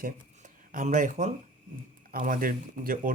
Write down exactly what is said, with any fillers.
আমরা এখন আমাদের যে